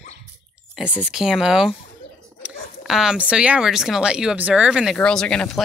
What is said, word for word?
This is camo. Um, so yeah, we're just going to let you observe, and the girls are going to play.